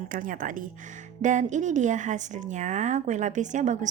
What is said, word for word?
bengkelnya tadi. Dan ini dia hasilnya, kue lapisnya bagus